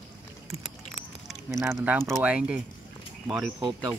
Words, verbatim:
mình làm tao pro anh đi bỏ đi phốp đâu